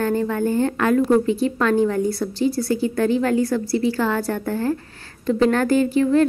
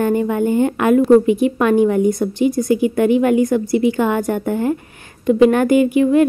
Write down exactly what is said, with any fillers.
बनाने वाले हैं आलू गोभी की पानी वाली सब्जी, जिसे कि तरी वाली सब्जी भी कहा जाता है। तो बिना देर किए हुए